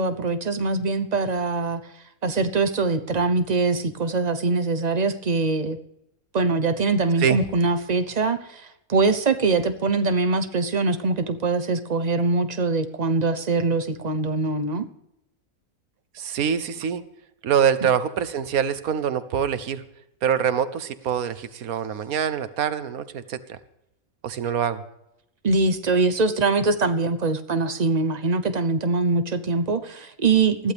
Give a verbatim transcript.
¿O aprovechas más bien para hacer todo esto de trámites y cosas así necesarias que, bueno, ya tienen también como Sí. que una fecha puesta que ya te ponen también más presión? No es como que tú puedas escoger mucho de cuándo hacerlos y cuándo no, ¿no? Sí, sí, sí. Lo del trabajo presencial es cuando no puedo elegir, pero el remoto sí puedo elegir si lo hago en la mañana, en la tarde, en la noche, etcétera, o si no lo hago. Listo, y estos trámites también, pues, bueno, sí, me imagino que también toman mucho tiempo. Y